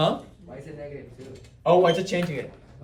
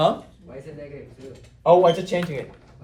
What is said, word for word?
Huh? Why is it negative two? Oh, I just changing it.